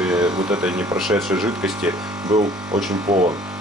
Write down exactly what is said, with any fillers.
вот этой непрошедшей жидкости был очень полон.